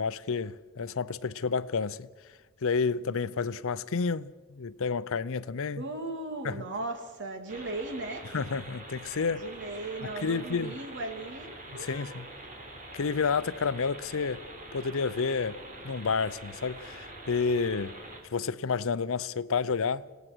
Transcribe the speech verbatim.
Eu acho que essa é uma perspectiva bacana, assim. E daí também faz um churrasquinho, e pega uma carninha também. Uh, nossa, de lei, né? Tem que ser De lei, não, aquele, no vi- domingo ali. sim, sim. Aquele vira-lata caramelo que você poderia ver num bar, assim, sabe? E que você fica imaginando, nossa, seu pai de olhar.